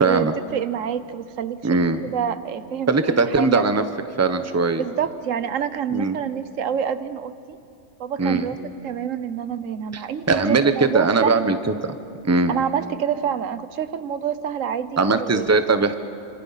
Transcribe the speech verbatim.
هي فعلا. بتفرق معاك، بتخليك شخص كده امم. آه، فاهم في خليكي كل تعتمد على حاجة. نفسك فعلا شوية. بالظبط، يعني انا كان مثلا امم. نفسي قوي ادهن اوضتي، بابا كان رافض امم. تماما ان انا ادهنها، مع اني كنت شايفه اعملي الموضوع كده، انا سهل. بعمل كده. انا امم. عملت كده فعلا، انا كنت شايفه الموضوع سهل عادي عملت ازاي؟ طب